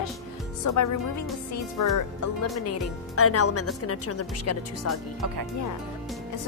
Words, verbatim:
So by removing the seeds, we're eliminating an element that's going to turn the bruschetta too soggy. Okay. Yeah. And so